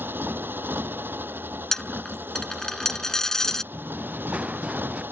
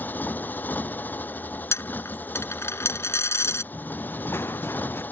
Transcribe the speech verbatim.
(no speech)